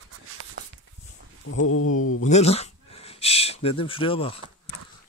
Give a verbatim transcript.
Oo, bu ne lan? Şş, dedim şuraya bak.